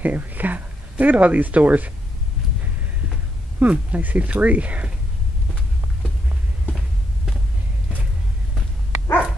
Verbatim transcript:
Here we go. Look at all these doors. Hmm, I see three.